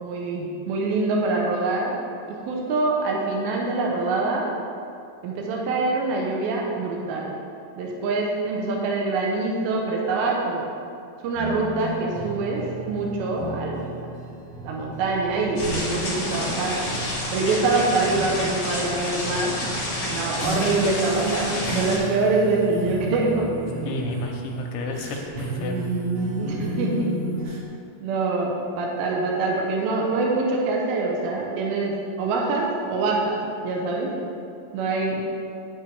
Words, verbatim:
muy, muy lindo para rodar. Y justo al final de la rodada empezó a caer una lluvia brutal. Después empezó a caer granizo, pero estaba como, es una ruta que subes mucho a la montaña y pero yo estaba hasta arriba con mi madre y más, no, horrible todo, de las peores veces yo creo. Sí, me imagino que debe ser muy feo. No, fatal, fatal, porque no, no hay mucho que hacer, o sea, tienes o bajas o bajas, ya sabes, no hay